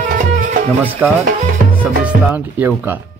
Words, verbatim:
नमस्कार, सविस्तांक योग का